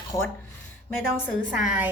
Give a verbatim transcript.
คตไม่ต้องซื้อทราย